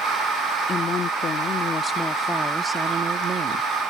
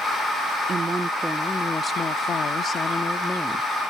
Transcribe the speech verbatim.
In one corner, near a small fire, sat an old man.